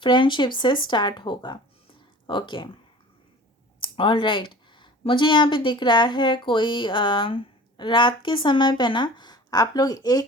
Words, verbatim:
Friendship से start होगा। Okay, all right. मुझे यहाँ पे दिख रहा है कोई आ, रात के समय पे ना आप लोग एक